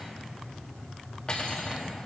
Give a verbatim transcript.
(no speech)